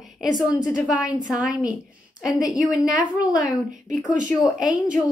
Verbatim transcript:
is under divine timing, and that you are never alone because your angels